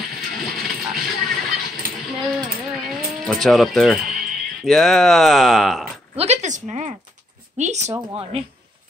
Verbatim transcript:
Watch out up there. Yeah! Look at this map. We so won.